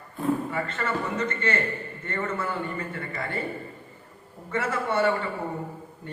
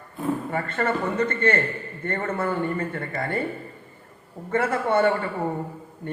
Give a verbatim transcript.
రక్షణ పొందుటికే దేవుడు మనం నియమించడు, కానీ ఉగ్రత పాలవుటకు